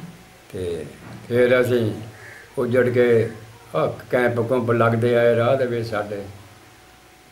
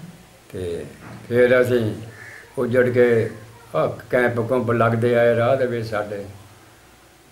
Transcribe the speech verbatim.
ਤੇ ਫਿਰ ਅਸੀਂ ਉੱਜੜ ਕੇ ਕੈਂਪ ਕੁੰਪ ਲੱਗਦੇ ਆਏ ਰਾਹ ਦੇ ਵਿੱਚ ਸਾਡੇ।